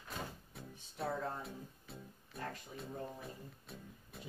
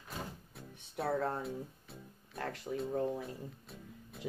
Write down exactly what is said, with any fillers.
start on actually rolling.